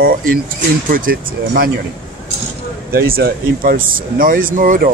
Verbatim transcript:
or in, input it uh, manually. There is an impulse noise mode or